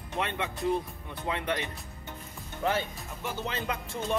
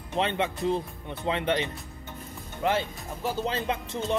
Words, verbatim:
wind back tool, and let's wind that in. Right, I've got the wind back tool on.